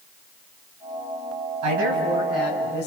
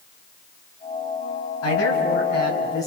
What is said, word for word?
I therefore add this